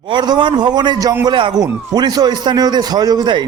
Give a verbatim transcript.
বর্ধমান ভবনের জঙ্গলে আগুন, পুলিশ ও স্থানীয়দের সহযোগিতায়